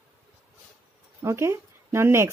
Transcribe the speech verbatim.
Okay, now next